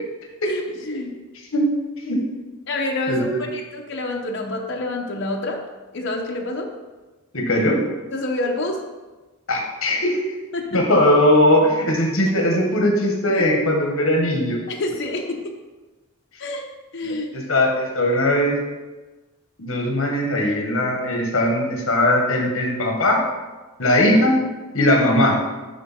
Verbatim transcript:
Había una vez un bonito que levantó una pata, levantó la otra, ¿y sabes qué le pasó? ¿Se cayó? Se subió al bus. No, ese chiste, ese puro chiste de cuando uno era niño. Sí. Estaba, estaba una vez dos manes ahí, en la, eh, estaban, estaba el, el papá, la hija y la mamá.